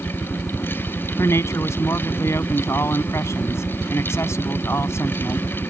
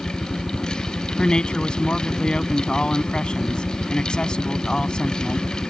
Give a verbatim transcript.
Her nature was morbidly open to all impressions, inaccessible to all sentiment.